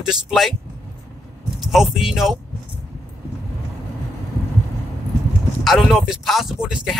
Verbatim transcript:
display. Hopefully, you know. I don't know if it's possible this can happen.